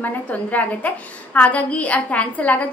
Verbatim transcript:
ಮನೆ ತೊಂದರೆ ಆಗುತ್ತೆ. ಹಾಗಾಗಿ ಕ್ಯಾನ್ಸಲ್ ಆಗೋದು